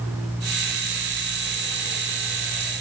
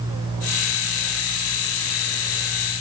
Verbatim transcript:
(no speech)